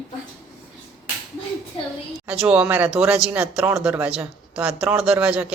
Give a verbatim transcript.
આ જો અમારા ધોરાજીના ત્રણ દરવાજા, તો આ ત્રણ દરવાજા